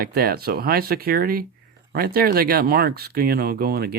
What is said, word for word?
like that. So high security, right there they got marks, you know, going against.